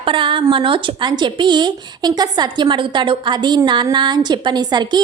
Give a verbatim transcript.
చెప్పరా మనోజ్ అని చెప్పి ఇంకా సత్యం అడుగుతాడు. అది నాన్న అని చెప్పనేసరికి